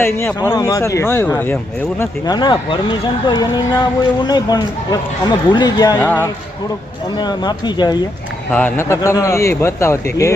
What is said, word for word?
એવું નથી. ના ના પરમિશન તો એની ના હોય એવું નહીં, પણ અમે ભૂલી ગયા, થોડુંક અમે માફી ચાહીએ. હા નકર તમને એ બતાવતી કે